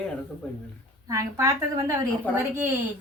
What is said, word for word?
எனக்கு பண்ணு நாங்கள் பார்த்தது வந்து அவர் இருக்க வரைக்கும்